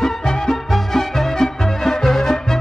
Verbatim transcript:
(no speech)